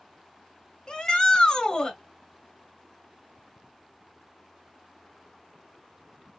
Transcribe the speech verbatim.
No!